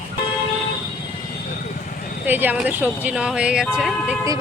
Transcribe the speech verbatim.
এই যে আমাদের সবজি নেওয়া হয়ে গেছে, দেখতেই